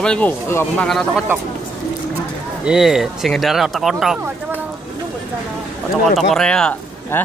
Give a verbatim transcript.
Apa iku? Iku apa makan otok-otok? Iya, sing ngedar otok-otok. Otok-otok Korea.